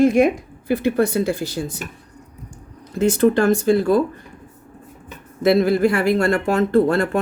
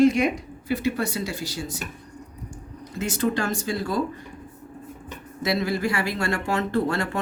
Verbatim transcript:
will get fifty percent efficiency. These two terms will go. Then we'll be having one upon two. one upon